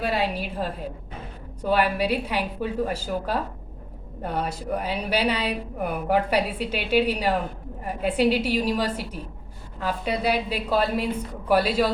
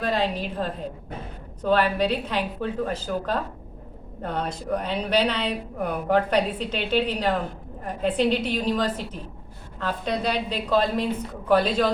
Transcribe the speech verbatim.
where I need her help. So I am very thankful to Ashoka. Uh, and when I uh, got felicitated in uh, S N D T University, after that they called me in college also.